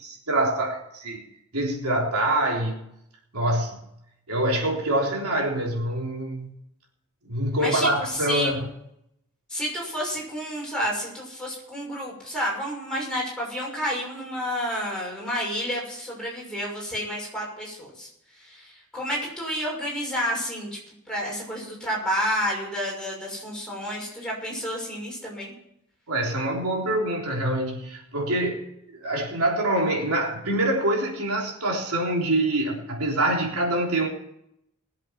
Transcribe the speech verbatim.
se hidratar, se desidratar e, nossa, eu acho que é o pior cenário mesmo, num- em Mas, tipo, comparação, se, né? se tu fosse com, sei lá, se tu fosse com um grupo, sabe? Vamos imaginar, tipo, o avião caiu numa, numa ilha, você sobreviveu, você e mais quatro pessoas. Como é que tu ia organizar, assim, tipo, pra essa coisa do trabalho, da- da- das funções? Tu já pensou, assim, nisso também? Pô, essa é uma boa pergunta, realmente, porque acho que naturalmente, na primeira coisa é que na situação de, apesar de cada um ter